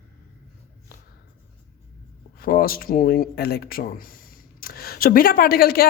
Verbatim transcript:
Fast moving electron. So beta particle क्या